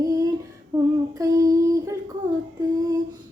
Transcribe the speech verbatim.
உன் கைகள் கோத்து